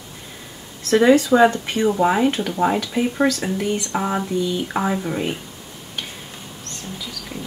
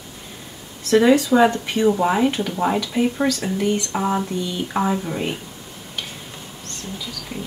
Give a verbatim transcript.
So those were the pure white or the white papers, and these are the ivory. So I'm just going